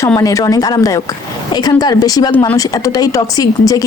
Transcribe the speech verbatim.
সম্মানের, অনেক আরামদায়ক। এখানকার বেশিরভাগ মানুষ এতটাই টক্সিক যে